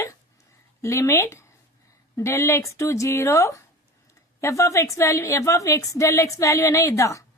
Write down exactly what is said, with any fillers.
limit del x to zero f of x value f of x del x value என்ன இதா